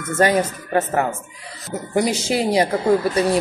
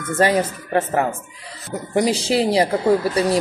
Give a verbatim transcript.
дизайнерских пространств. Помещение, какое бы то ни